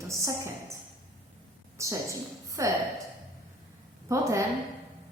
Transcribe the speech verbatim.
to second. Trzeci third. Potem